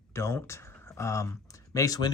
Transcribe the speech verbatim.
don't. Um, Mace Windu